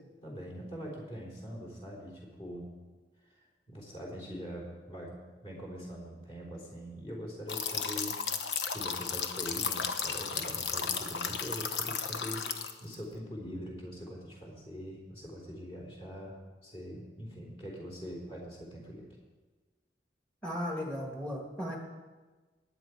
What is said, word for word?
Tá bem, eu tava aqui pensando, sabe? Tipo, você, a gente já vai, vem conversando há um tempo, assim, e eu gostaria de saber se você faz T I, né? Eu gostaria de saber do seu tempo livre, o que você gosta de fazer, você gosta de viajar, você, enfim, o que é que você faz no seu tempo livre? Ah, legal, boa. Ah,